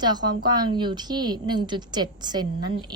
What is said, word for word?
จากความกว้างอยู่ที่ หนึ่งจุดเจ็ด เซนนั่นเอง